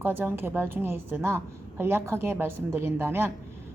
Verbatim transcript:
과정 개발 중에 있으나 간략하게 말씀드린다면